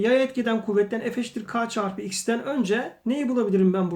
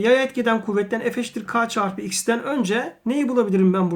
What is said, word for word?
Yaya etkiden kuvvetten F eşittir K çarpı X'ten önce neyi bulabilirim ben